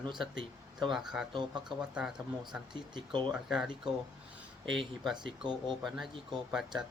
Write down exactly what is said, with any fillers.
อนุสติทวาคาโตภควตาธัมโมสันทิติโกอาการิโกเอหิปัสสิโกโอปะนะยิโกปัจจัต